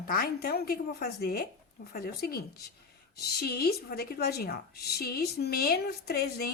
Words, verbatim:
tá? Então, o que que eu vou fazer? Vou fazer o seguinte, x, vou fazer aqui do ladinho, ó, x menos trezentos